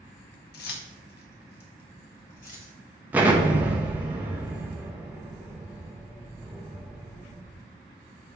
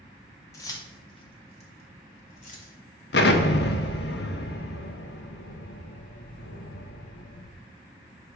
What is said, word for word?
(no speech)